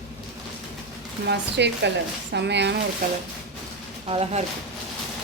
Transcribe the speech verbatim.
Mustard colour செம்மையான ஒரு colour, அழகாக இருக்குது.